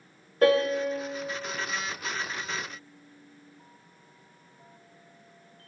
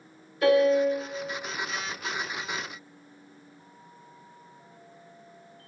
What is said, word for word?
(no speech)